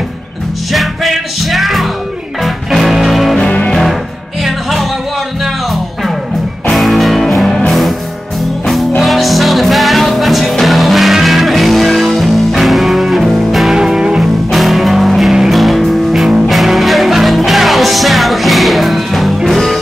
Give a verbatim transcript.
jump in the show in Hollywood now. What it's all about, but you know I'm here. Everybody knows I'm here.